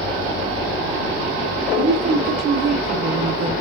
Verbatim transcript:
Anything that you need for